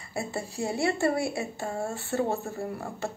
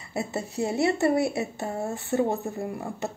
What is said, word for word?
Это фиолетовый, это с розовым